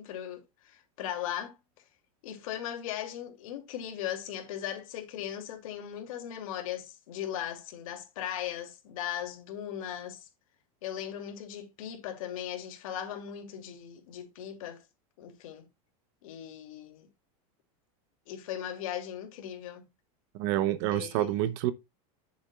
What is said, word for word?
pro, pra lá. E foi uma viagem incrível, assim, apesar de ser criança, eu tenho muitas memórias de lá, assim, das praias, das dunas. Eu lembro muito de Pipa também, a gente falava muito de, de Pipa, enfim. E, e foi uma viagem incrível. É um, é um estado E muito